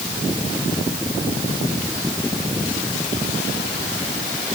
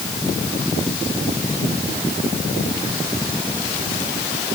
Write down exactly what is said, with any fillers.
(no speech)